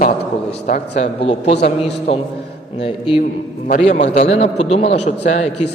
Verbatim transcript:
сад колись, так? Це було поза містом. І Марія Магдалина подумала, що це якийсь